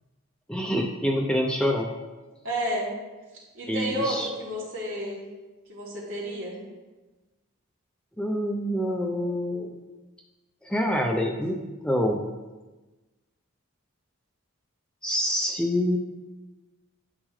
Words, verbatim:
Indo querendo chorar. E tem outro Isso. que você que você teria? Hum, cara, então, se